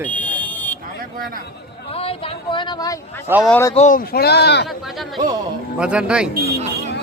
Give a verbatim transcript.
আসসালামু আলাইকুম সোনা বাজার নাই।